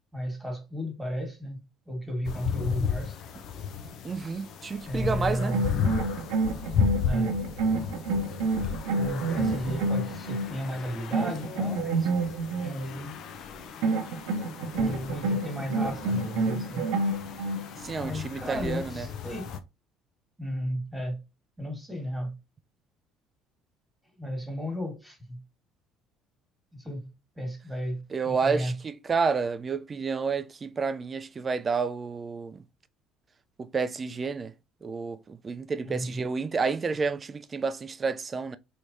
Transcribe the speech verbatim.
mais cascudo, parece, né? O que eu vi contra o Barça. Uhum. Time que briga é, mais, né? É. Esse dia pode ser que tenha mais habilidade e tal, mas é, tem mais raça, né? Sim, é um time mas, italiano, cara, né? Hum, é, eu não sei, na real. Mas vai ser um bom jogo. Isso, penso que vai... Eu vai acho ganhar. Que, cara, a minha opinião é que, pra mim, acho que vai dar o... o P S G, né? O, o Inter e o P S G. O Inter, a Inter já é um time que tem bastante tradição, né?